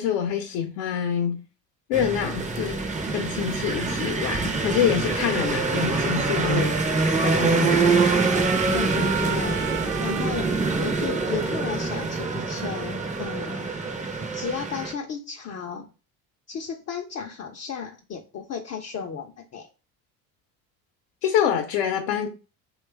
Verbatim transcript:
其实我很喜欢热闹，嗯，跟亲戚一起玩，可是也是看了哪个情绪也对我小情绪，嗯，只要班上一吵，其实班长好像也不会太凶我们呢。其实我觉得班